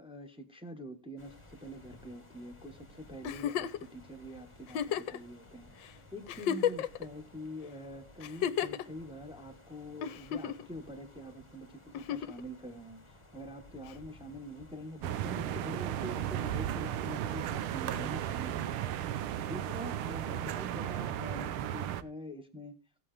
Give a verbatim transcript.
अ, शिक्षा जो होती है ना सबसे पहले घर पे होती है। कोई सबसे पहले अच्छे टीचर भी आपके माता-पिता ही होते हैं। एक चीज़ मुझे लगता है कि अ, कहीं क कई बार आपको ये आपके ऊपर है कि आप अपने बच्चे को कितना शामिल कर रहे हैं। अगर आप त्योहारों में शामिल नहीं करेंगे तो कहीं आपको उससे बहुत सी चीज़ें सीखने को मिलेंगी। दूसरा अ, बहुत बड़ा अ, जो है इसमें